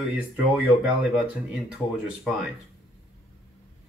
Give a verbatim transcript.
is draw your belly button in towards your spine.